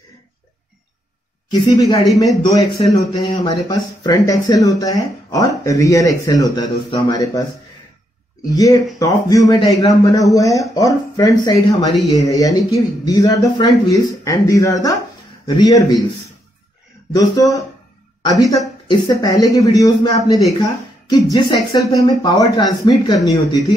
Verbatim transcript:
किसी भी गाड़ी में दो एक्सेल होते हैं हमारे पास, फ्रंट एक्सेल होता है और रियर एक्सेल होता है दोस्तों हमारे पास। ये टॉप व्यू में डायग्राम बना हुआ है और फ्रंट साइड हमारी ये है, यानी कि these are the front wheels and these are the rear wheels. दोस्तों अभी तक इससे पहले के वीडियोस में आपने देखा कि जिस एक्सेल पे हमें पावर ट्रांसमिट करनी होती थी